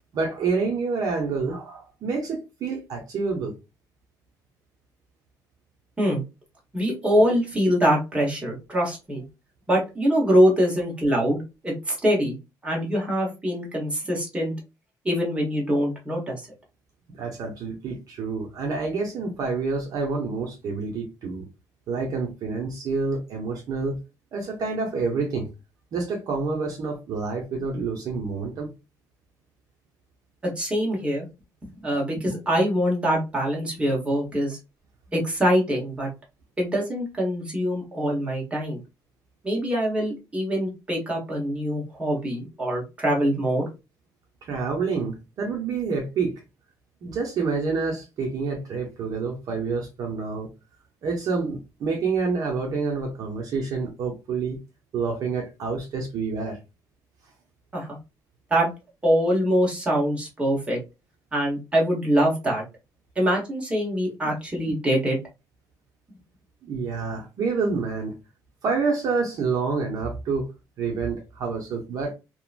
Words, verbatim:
but airing your angle makes it feel achievable. Hmm. We all feel that pressure, trust me. But you know, growth isn't loud, it's steady, and you have been consistent even when you don't notice it. That's absolutely true. And I guess in five years, I want more stability too. Like in financial, emotional, it's a kind of everything. Just a calmer version of life without losing momentum. But same here, uh, because I want that balance where work is exciting, but it doesn't consume all my time. Maybe I will even pick up a new hobby or travel more. Traveling, that would be epic. Just imagine us taking a trip together five years from now. It's um, making an about our conversation, hopefully laughing at how stressed we were. Haha, that almost sounds perfect, and I would love that. Imagine saying we actually did it. Yeah, we will, man. Five years is long enough to reinvent ourselves, but